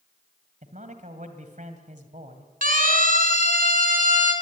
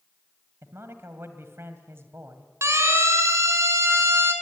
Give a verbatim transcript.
If Monica would befriend his boy,